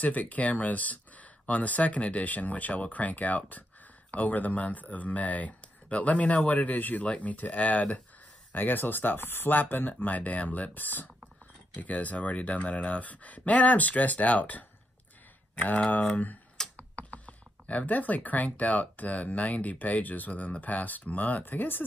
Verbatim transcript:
specific cameras on the second edition, which I will crank out over the month of May. But let me know what it is you'd like me to add. I guess I'll stop flapping my damn lips because I've already done that enough. Man, I'm stressed out. Um, I've definitely cranked out uh, ninety pages within the past month. I guess it's